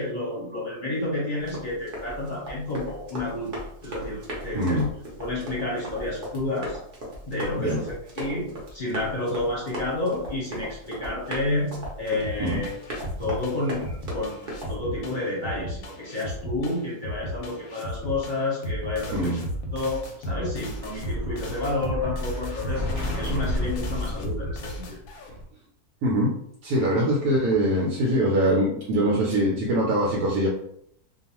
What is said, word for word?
Lo, lo del mérito que tienes es que te trata también como un adulto. Es decir, te, mm. te pone a explicar historias crudas de lo que Bien. sucede aquí, sin dártelo todo masticado y sin explicarte eh, mm. todo con, con todo tipo de detalles, sino que seas tú quien te vayas dando cuenta de las cosas, que vayas reflexionando, ¿sabes? Sí, no emitir juicios de valor tampoco, entonces es una serie mucho más adulta en este sentido. Mm-hmm. Sí, la verdad es que sí, sí, o sea, yo no sé si sí que notaba así cosillas